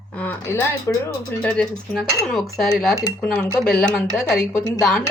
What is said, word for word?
ఇలా ఇప్పుడు ఫిల్టర్ చేసేసుకున్నాక మనం ఒకసారి ఇలా తిప్పుకున్నాం అనుకో బెల్లం అంతా కరిగిపోతుంది. దాంట్లో